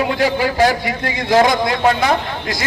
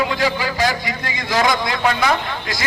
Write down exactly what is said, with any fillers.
मुझे कोई पैर खींचने की जरूरत नहीं पड़ना। इसी